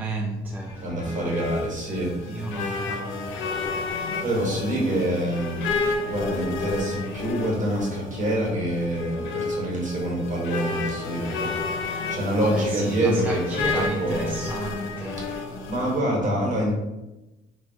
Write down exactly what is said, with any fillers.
Andare a fare gare, sì. Io non... Poi posso dire che guarda, mi interessa più guardare una scacchiera che persone che seguono un pallone, posso dire. C'è una logica eh sì, dietro. La scacchiera è interessante. Ma guarda, allora...